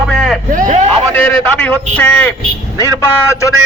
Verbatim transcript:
আমাদের দাবি হচ্ছে নির্বাচনে